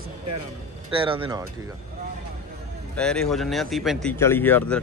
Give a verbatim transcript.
ਟਾਇਰਾਂ ਨਾਲ। ਟਾਇਰਾਂ ਦੇ ਨਾਲ ਠੀਕ ਆ। ਟਾਇਰ ਇਹ ਹੋ ਜੰਨੇ ਆ तीस पैंतीस चालीस हज़ार ਦੇ